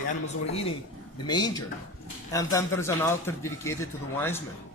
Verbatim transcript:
The animals were eating the manger. And then there is an altar dedicated to the wise men.